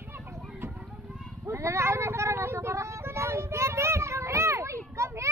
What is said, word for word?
Come here. Come here.